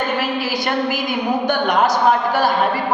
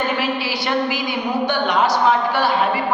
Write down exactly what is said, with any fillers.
Elementation, we remove the last particle heavy